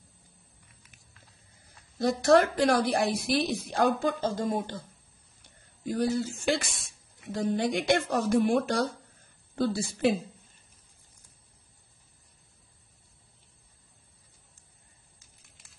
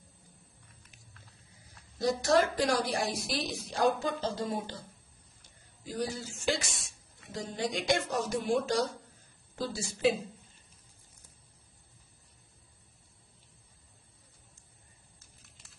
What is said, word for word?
The third pin of the I C is the output of the motor. We will fix the negative of the motor to this pin.